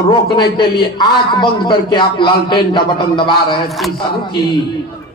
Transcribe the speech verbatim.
रोकने के लिए आंख बंद करके आप लालटेन का बटन दबा रहे हैं, तीसरा की